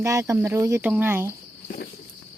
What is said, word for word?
ได้ก็ไม่รู้อยู่ตรงไหน